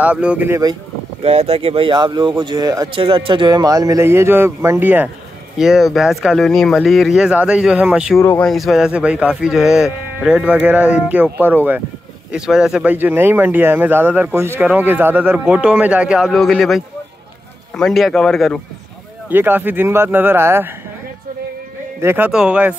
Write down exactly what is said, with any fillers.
आप लोगों के लिए भाई गया था कि भाई आप लोगों को जो है अच्छे से अच्छा जो है माल मिले। ये जो मंडियाँ हैं ये भैंस कॉलोनी, मलीर, ये ज़्यादा ही जो है मशहूर हो गए, इस वजह से भाई काफ़ी जो है रेट वगैरह इनके ऊपर हो गए। इस वजह से भाई जो नई मंडियाँ हैं मैं ज़्यादातर कोशिश कर रहा हूँ कि ज़्यादातर गोटों में जाके आप लोगों के लिए भाई मंडियाँ कवर करूँ। ये काफ़ी दिन बाद नज़र आया, देखा तो होगा।